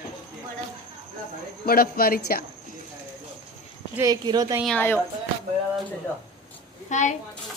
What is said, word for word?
બરફ વાળી ચા. જો એક હીરો તો અહીંયા આવ્યો. હાય.